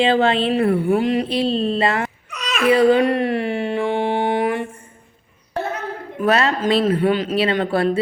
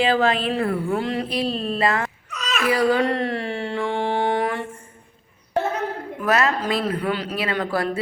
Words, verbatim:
وإن هم إلا يظنون. வ மின்ஹும் இங்கே நமக்கு வந்து